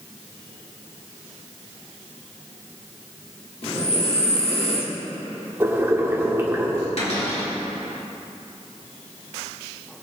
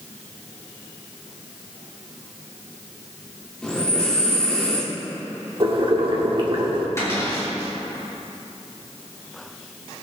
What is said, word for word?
(no speech)